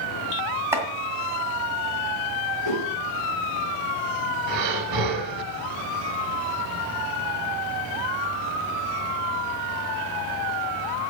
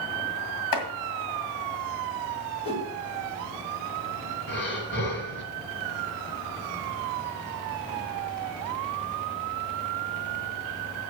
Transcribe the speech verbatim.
(no speech)